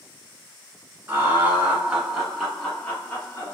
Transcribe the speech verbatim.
(no speech)